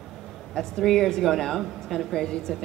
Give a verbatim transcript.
That's three years ago now. It's kind of crazy to think.